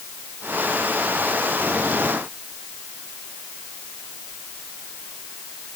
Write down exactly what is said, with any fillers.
(no speech)